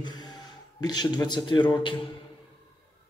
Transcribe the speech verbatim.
більше двадцяти років.